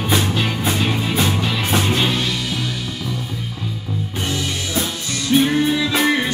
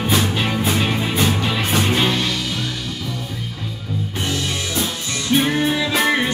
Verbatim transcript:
(no speech)